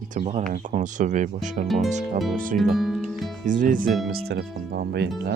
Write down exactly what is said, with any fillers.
itibaren konusu ve başarılı olmuş kadrosuyla izleyicilerimiz tarafından beğenilen